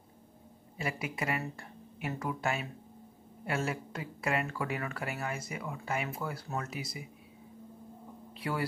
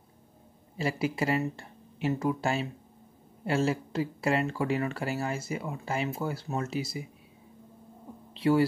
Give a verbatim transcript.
Electric current into time, electric current को denote करेंगे आई से और टाइम को स्मॉल टी से। Q